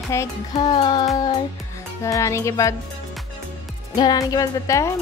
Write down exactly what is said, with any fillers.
है घर। घर आने के बाद घर आने के बाद बताया